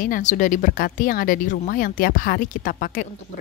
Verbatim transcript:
yang sudah diberkati, yang ada di rumah, yang tiap hari kita pakai untuk ber